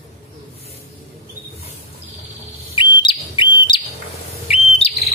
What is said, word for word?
(no speech)